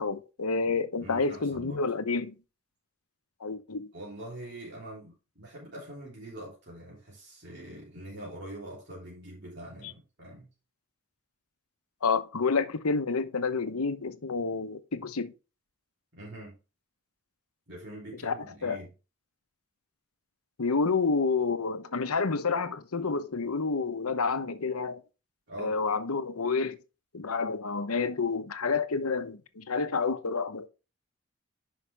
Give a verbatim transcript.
طب آه انت عايز فيلم جديد مثلا ولا قديم؟ عايز جديد. والله انا بحب الافلام الجديده اكتر، يعني بحس ان هي قريبه اكتر للجيل بتاعنا، يعني فاهم. اه بيقول لك في فيلم لسه نازل جديد اسمه سيكو سيكو. مهم. ده فيلم مش بيتكلم عن عارف، ايه؟ بيقولوا انا مش عارف بصراحة قصته، بس بيقولوا ولاد عم كده آه اه. وعندهم ورث بعد ما ماتوا حاجات كده، مش عارفها قوي بصراحة. بس